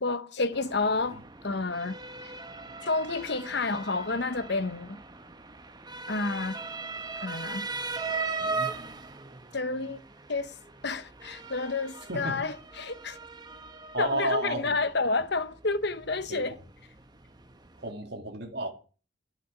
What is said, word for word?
พวก Check is off เอ่อช่วงที่พีคไฮของเขาก็น่าจะเป็นอ่าอ่า Jelly Kiss Love the Sky จำเนื้อเพลงได้แต่ว่าจำชื่อเพลงไม่ได้เฉยผมผมผมนึกออก